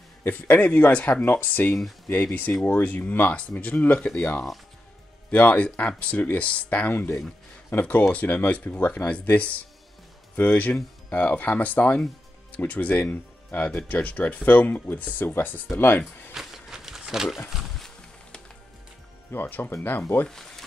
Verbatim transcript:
If any of you guys have not seen the A B C Warriors, you must. I mean, just look at the art. The art is absolutely astounding. And of course, you know, most people recognise this version uh, of Hammerstein, which was in uh, the Judge Dredd film with Sylvester Stallone. Let's have a look. You are chomping down, boy.